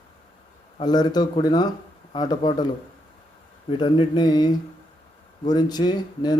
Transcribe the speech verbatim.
అల్లరితో కూడిన ఆటపాటలు వీటన్నిటినీ గురించి నేను